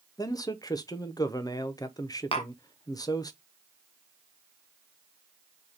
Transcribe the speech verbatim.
Then Sir Tristram and Gouvernail gat them shipping, and so